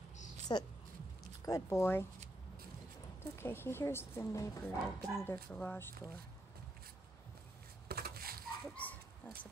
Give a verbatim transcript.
Sit. Good boy. Okay, he hears the neighbor opening their garage door. Oops, that's a